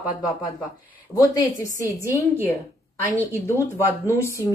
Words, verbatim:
по два, по два. Вот эти все деньги, они идут в одну семью.